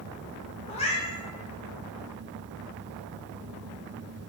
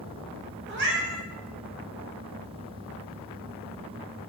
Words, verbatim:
(no speech)